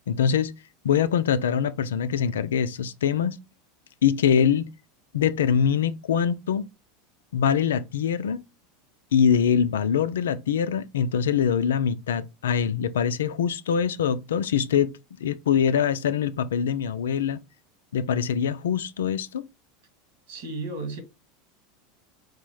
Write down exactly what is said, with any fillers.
Entonces, voy a contratar a una persona que se encargue de estos temas y que él determine cuánto vale la tierra y del valor de la tierra, entonces le doy la mitad a él. ¿Le parece justo eso, doctor? Si usted eh, pudiera estar en el papel de mi abuela, ¿le parecería justo esto? Sí, o sí,